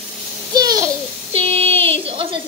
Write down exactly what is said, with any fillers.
Cheese. Cheese. O,